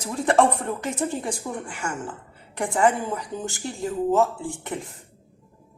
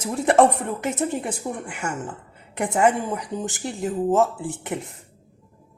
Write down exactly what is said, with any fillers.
ولد او في الوقيته اللي كتكون حامله كتعاني من واحد المشكل اللي هو الكلف.